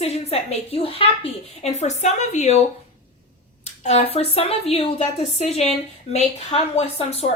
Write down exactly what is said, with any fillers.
decisions that make you happy. And for some of you, uh, for some of you, that decision may come with some sort